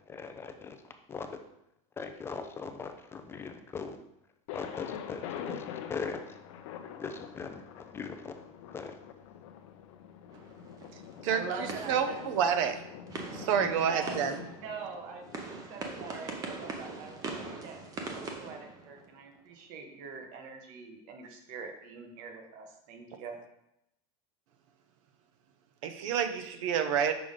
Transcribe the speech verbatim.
And I just love it. Thank you all so much for being co-participants in this experience. This has been a beautiful thing. Dirk, you're so poetic. Sorry, go ahead, Jen. No, I said it more. Yes, poetic, Dirk, and I appreciate your energy and your spirit being here with us. Thank you. I feel like you should be a writer.